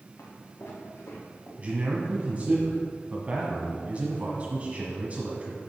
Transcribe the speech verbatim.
Generically considered, a battery is a device which generates electric